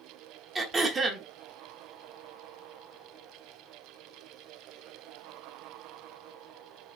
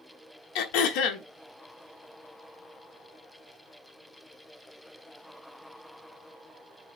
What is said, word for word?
(no speech)